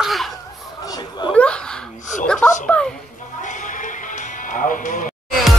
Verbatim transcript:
Ah, udah, gak apa-apa.